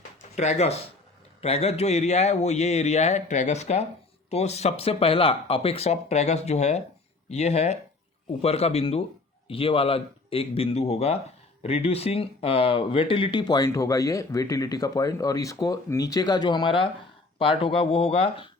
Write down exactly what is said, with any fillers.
Tragus, tragus जो area है वो ये एरिया है ट्रैगस का। तो सबसे पहला अपेक्स ऑफ ट्रैगस जो है ये है ऊपर का बिंदु, ये वाला एक बिंदु होगा, रिड्यूसिंग वेटिलिटी पॉइंट होगा, ये वेटिलिटी का पॉइंट। और इसको नीचे का जो हमारा पार्ट होगा वो होगा